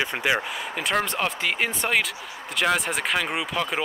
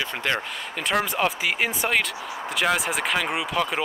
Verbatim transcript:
different there. In terms of the inside, the Jazz has a kangaroo pocket